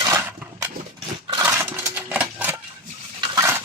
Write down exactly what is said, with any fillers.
(no speech)